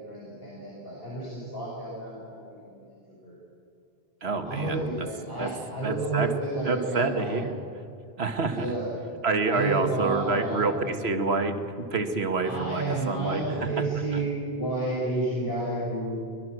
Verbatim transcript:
during the pandemic, like, ever since lockdown happened, I became an introvert. Oh, man. That's that's that sucks. That's sad to hear. Are you are you also, like, real pasty and white? Pasty away from, like, the sunlight? I'm a pasty white Asian guy who